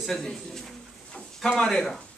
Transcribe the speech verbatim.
Camarera.